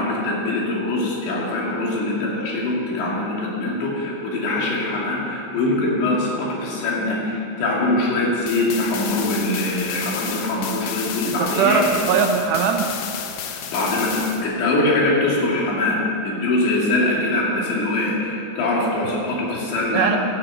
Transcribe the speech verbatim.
تعمل تتبيلة الرز، يعني فاهم الرز اللي انت هتحشيله تجعله تتبيلته وتيجي حاشي الحمام. ويمكن بقى السلطة في السمنة تعملوا شوية زيت تحمروا الحمام تحمروا شوية زيت. طب تعرف تطيب الحمام؟ بعد ما انت أول حاجة بتسلق الحمام تديله زي سلقة كده بحيث إن هو إيه تعرف تظبطه في السمنة.